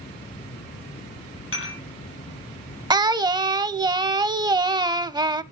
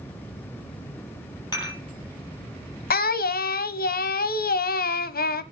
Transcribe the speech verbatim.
Oh yeah, yeah, yeah.